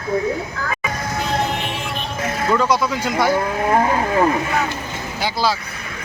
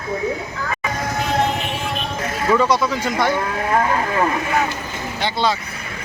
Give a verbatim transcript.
গরুটা কত কিনছেন ভাই? এক লাখ।